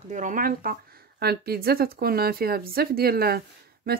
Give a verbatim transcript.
نديرو معلقه. البيتزا تتكون فيها بزاف ديال ما